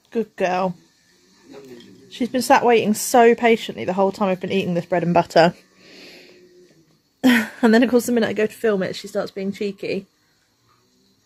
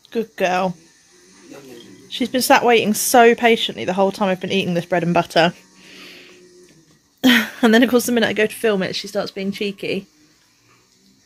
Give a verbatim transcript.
Good girl. She's been sat waiting so patiently the whole time I've been eating this bread and butter. And then of course the minute I go to film it, she starts being cheeky.